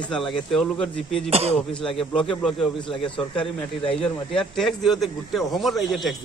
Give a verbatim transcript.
নালাগে তেওঁলোকৰ GP GP office লাগে ব্লকে ব্লকে অফিচ লাগে চৰকাৰী মাটি ৰাইজৰ মাটি আৰু টেক্স দিওঁতে গোটেই অসমৰ ৰাইজে টেক্স